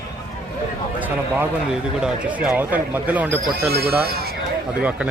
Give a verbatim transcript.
చాలా బాగుంది. ఇది కూడా వచ్చేసి అవతల మధ్యలో ఉండే పొట్టలు కూడా అది అక్కడ